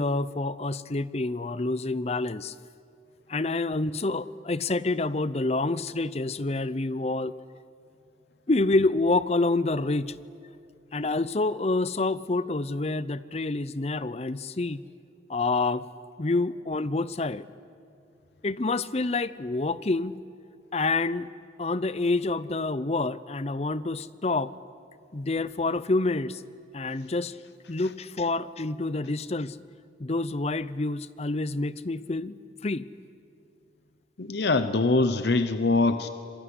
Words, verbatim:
uh, for uh, slipping or losing balance. And I am also excited about the long stretches where we will we will walk along the ridge. And I also uh, saw photos where the trail is narrow and see uh, view on both sides. It must feel like walking and on the edge of the world, and I want to stop there for a few minutes and just look far into the distance. Those wide views always makes me feel free. Yeah, those ridge walks